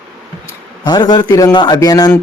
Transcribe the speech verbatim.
हर घर तिरंगा अभियानांत